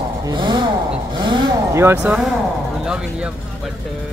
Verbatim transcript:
You also? We love India, but uh,